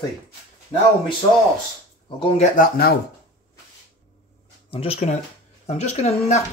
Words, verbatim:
Now my sauce. I'll go and get that now. I'm just gonna, I'm just gonna nap